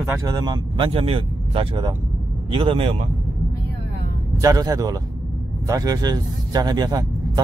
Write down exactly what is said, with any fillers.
砸车的吗？完全没有砸车的，一个都没有吗？没有啊。加州太多了，砸车是家常便饭。